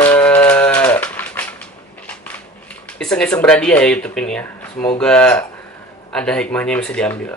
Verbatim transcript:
uh, iseng-iseng berhadiah ya YouTube ini ya. Semoga ada hikmahnya yang bisa diambil.